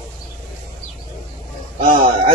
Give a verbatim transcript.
Uh,